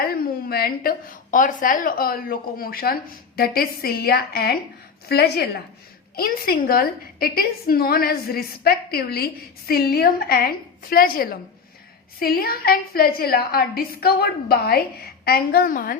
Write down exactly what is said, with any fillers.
cell movement or cell uh, locomotion, that is cilia and flagella. In single, it is known as respectively cilium and flagellum. Cilia and flagella are discovered by Engelmann